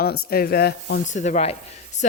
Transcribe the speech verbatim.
balance over onto the right. So